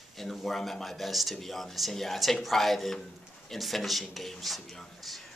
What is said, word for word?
and where I'm at my best, to be honest. And yeah, I take pride in, in finishing games, to be honest.